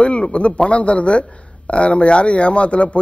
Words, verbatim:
தொழில் வந்து பணம் தருது, நம்ம யாரையும் ஏமாத்தல.